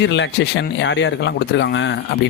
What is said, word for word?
relaxation யார் யாருக்கெல்லாம் கொடுத்துருக்காங்க அப்படின்னு